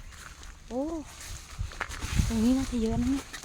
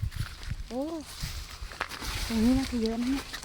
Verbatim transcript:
โอ้ตรงนี้น่าจะเยอะนะเนี่ย